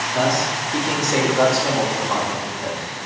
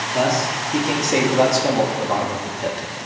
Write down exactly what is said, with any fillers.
Thus, he can say drugs promote the mounting of the head.